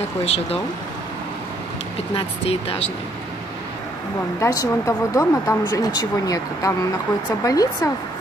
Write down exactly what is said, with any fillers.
Такой же дом, пятнадцатиэтажный. Вон, дальше вон того дома, там уже ничего нету. Там находится больница.